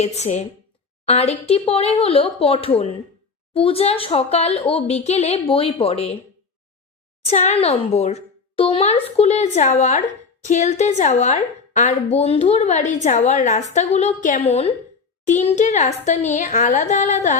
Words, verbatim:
গেছে। আরেকটি পরে হলো পঠন। পূজা সকাল ও বিকেলে বই পড়ে। চার নম্বর, তোমার স্কুলে যাওয়ার, খেলতে যাওয়ার আর বন্ধুর বাড়ি যাওয়ার রাস্তাগুলো কেমন? তিনটে রাস্তা নিয়ে আলাদা আলাদা